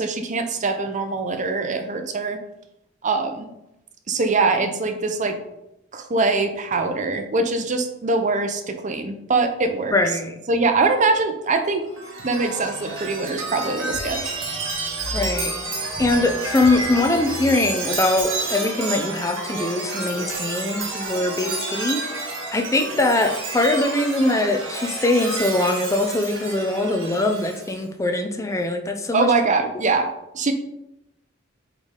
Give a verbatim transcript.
so she can't step in normal litter. It hurts her. Um, so yeah, it's like this like clay powder, which is just the worst to clean, but it works. Right. So yeah, I would imagine, I think that makes sense that Pretty Litter is probably a little sketch. Right. And from, from what I'm hearing about everything that you have to do to maintain your baby kitty, I think that part of the reason that she's staying so long is also because of all the love that's being poured into her. Like, that's so oh much- my God, yeah. She